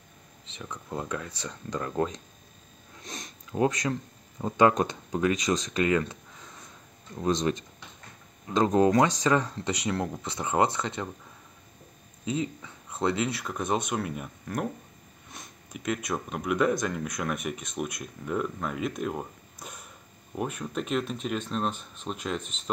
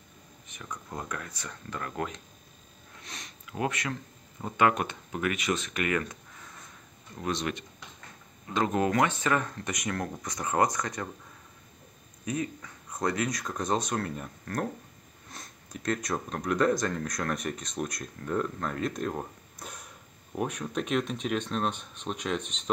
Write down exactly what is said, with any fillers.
Все как полагается, дорогой. В общем, вот так вот погорячился клиент вызвать другого мастера, точнее, мог бы постраховаться хотя бы. И холодильничек оказался у меня. Ну, теперь что, понаблюдаю за ним еще на всякий случай. Да, на вид его. В общем, вот такие вот интересные у нас случаются ситуации.